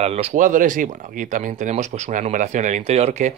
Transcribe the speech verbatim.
los jugadores. Y bueno, aquí también tenemos pues una numeración en el interior que